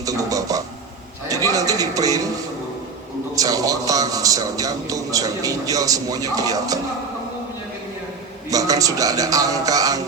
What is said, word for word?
tubuh Bapak. Jadi nanti di print sel otak, sel jantung, sel ginjal semuanya kelihatan. Bahkan sudah ada angka-angka